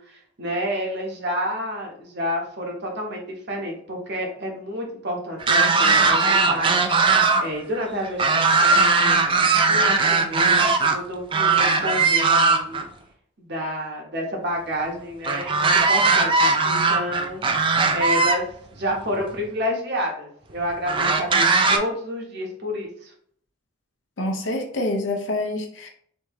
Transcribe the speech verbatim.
né, elas já já foram totalmente diferentes, porque é muito importante você alimentar, eh, durante a gestação, no nascimento, quando o filho nascer da dessa bagagem, né, importante. Então, elas já foram privilegiadas. Eu agradeço a Deus todos os dias por isso. Com certeza, faz.